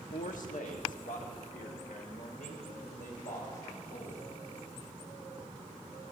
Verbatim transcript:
Four slaves brought up the beer, and they fought.